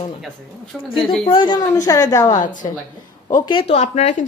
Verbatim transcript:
কিন্তু প্রয়োজন অনুসারে দেওয়া আছে। ওকে, তো আপনারা কিন্তু